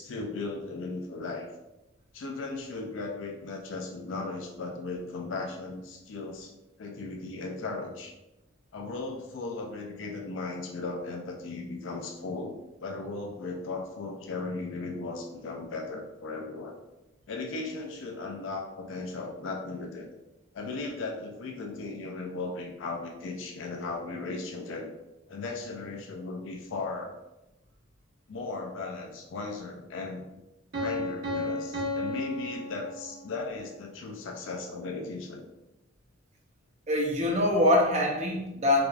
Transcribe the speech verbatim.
still build the meaningful life. Children should graduate not just with knowledge, but with compassion, skills, creativity, and courage. A world full of educated minds without empathy becomes cold, but a world where thoughtful, caring individuals become better for everyone. Education should unlock potential, not limit it. I believe that if we continue evolving how we teach and how we raise children, the next generation will be far more balanced, wiser, and kinder than us. And maybe that's that is the true success of education. Uh, you know what, Henry? The